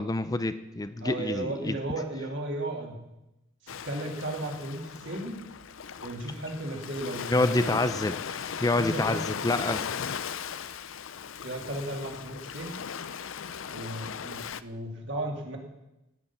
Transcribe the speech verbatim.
المفروض يت... يتج... اه اللي هو اللي يت... هو اللي هو يقعد ثلاث اربع سنين في السجن ومفيش حالته نفسيه يقعد وبيتعذب يتعذب يقعد ثلاث اربع يتعذب لا يقعد ثلاث اربع سنين في السجن و- وطبعا في